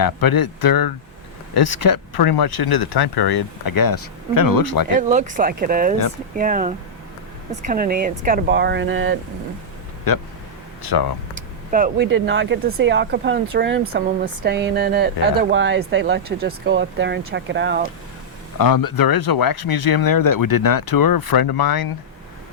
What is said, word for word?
Yeah, but it they're it's kept pretty much into the time period, I guess. Kind of mm-hmm. looks like it. It looks like it is. Yep. Yeah. It's kind of neat. It's got a bar in it. Yep. So. But we did not get to see Al Capone's room. Someone was staying in it. Yeah. Otherwise, they let you just go up there and check it out. Um, there is a wax museum there that we did not tour. A friend of mine